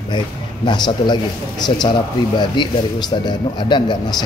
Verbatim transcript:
Baik. Nah, satu lagi, secara pribadi dari Ustadz Danu ada nggak nasihat